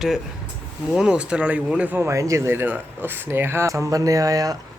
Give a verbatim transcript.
മൂന്ന് ദിവസത്തിനുള്ള uniform iron ചെയ്ത് തരുന്നത്. സ്നേഹ സമ്പന്നയായ